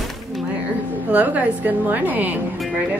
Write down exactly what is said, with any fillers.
Where? Hello guys, good morning. Right